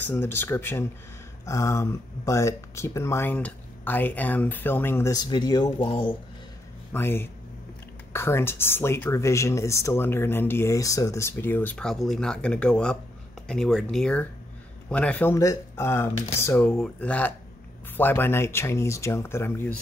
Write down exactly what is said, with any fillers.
in the description. Um, but keep in mind, I am filming this video while my current Slate revision is still under an N D A, so this video is probably not going to go up anywhere near when I filmed it. Um, so that fly-by-night Chinese junk that I'm using